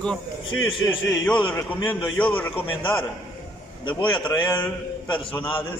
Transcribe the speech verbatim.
Sí, sí, sí, yo lo recomiendo, yo voy a recomendar. Le voy a traer personales